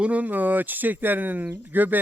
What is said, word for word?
Bunun çiçeklerinin göbeği